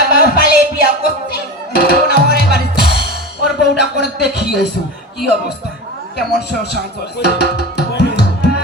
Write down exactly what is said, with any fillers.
পালে বিয়া করছে ওরে বাড়িতে ওর বউটা করে দেখিয়েছো কি অবস্থা কেমন সংসার চলছে